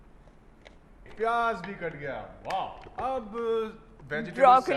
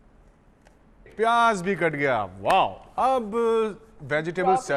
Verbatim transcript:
प्याज भी कट गया। वाह, अब वेजिटेबल